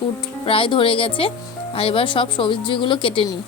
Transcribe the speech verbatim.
Foot প্রায় ধরে গেছে। আর এবার সব সবজিগুলো কেটে নিই।